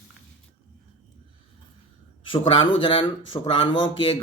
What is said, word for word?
शुक्राणु जनन शुक्राणुओं के